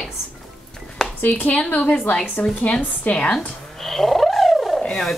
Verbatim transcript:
So you can move his legs so he can stand. I know it's